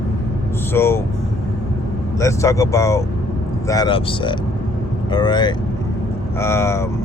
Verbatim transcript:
So let's talk about that upset. All right. Um,